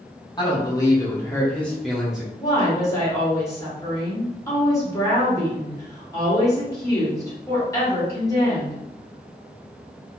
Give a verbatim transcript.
I don't believe it would hurt his feelings. Why was I always suffering, always browbeaten, always accused, forever condemned?